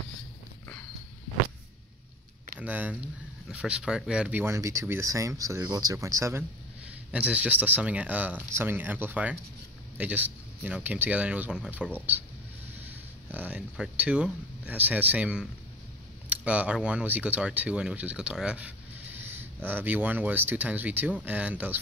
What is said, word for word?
And then in the first part we had V one and V two be the same, so they're both zero point seven. And since it's just a summing uh, summing amplifier, they just you know came together and it was one point four volts. Uh, in part two, it has the same uh, R one was equal to R two and which was equal to R F. Uh, V one was two times V two, and that was